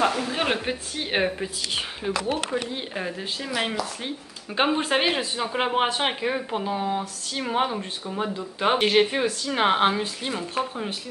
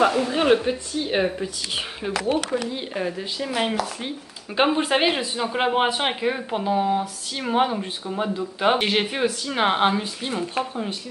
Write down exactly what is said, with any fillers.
On va ouvrir le petit, euh, petit, le gros colis euh, de chez My Muesli. Donc comme vous le savez, je suis en collaboration avec eux pendant six mois, donc jusqu'au mois d'octobre. Et j'ai fait aussi un, un muesli, mon propre muesli.